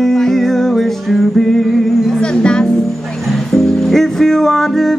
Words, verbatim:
you wish to be. If you want to